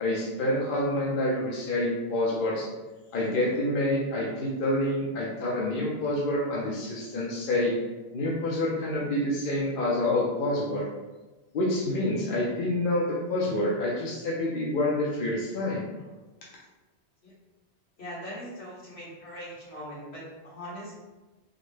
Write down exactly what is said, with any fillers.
I spend half my life resetting passwords. I get the mail, I click the link, I type a new password, and the system say, new password cannot be the same as the old password, which means I didn't know the password. I just typed it one the first time. Yeah, yeah, that is the ultimate rage moment. But honest,